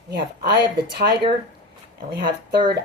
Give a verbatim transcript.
We have Eye of the Tiger, and we have Third